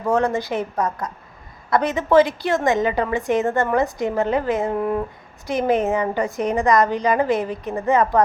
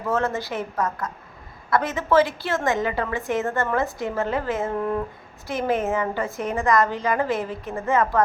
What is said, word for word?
പോലെ ഒന്ന് ഷേപ്പാക്കാം. അപ്പോൾ ഇത് പൊരിക്കുകയൊന്നുമല്ല കേട്ടോ നമ്മൾ ചെയ്യുന്നത്, നമ്മൾ സ്റ്റീമറിൽ സ്റ്റീം ചെയ്യുന്നതാണ് കേട്ടോ ചെയ്യുന്നത്, ആവിയിലാണ് വേവിക്കുന്നത്. അപ്പോൾ